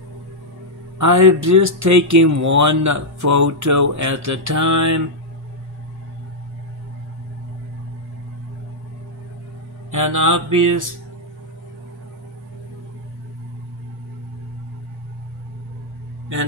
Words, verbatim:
I'm just taking one photo at a time. An obvious